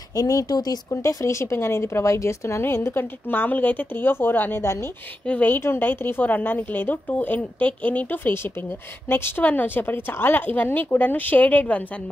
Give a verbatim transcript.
Any two తీసుకుంటే free shipping అనేది provide చేస్తున్నాను. ఎందుకంటే మామూలుగా అయితే త్రీ ఓ ఫోర్ అనేదాన్ని, ఇవి వెయిట్ ఉంటాయి, త్రీ ఫోర్ అనడానికి లేదు. Two take any two free shipping. Next one వచ్చేప్పటికి చాలా ఇవన్నీ కూడా షేడెడ్ వన్స్ అనమాట.